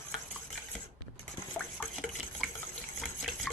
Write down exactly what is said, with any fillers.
(no speech)